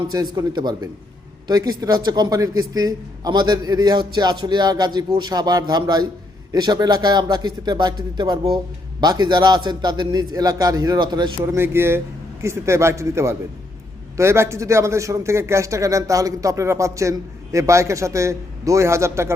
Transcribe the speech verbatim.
Change করে নিতে পারবেন। তো এই কিস্তিটা হচ্ছে কোম্পানির কিস্তি। আমাদের এরিয়া হচ্ছে আশুলিয়া, গাজীপুর, সাভার, ধামরাই, এসব এলাকায় আমরা কিস্তিতে বাইকটি দিতে পারবো। বাকি যারা আছেন তাদের নিজ এলাকার হিরো রতনের শোরুমে গিয়ে কিস্তিতে বাইকটি নিতে পারবেন। তো এই বাইকটি যদি আমাদের শোরুম থেকে ক্যাশ টাকা নেন তাহলে কিন্তু আপনারা পাচ্ছেন এই বাইকের সাথে দুই হাজার টাকা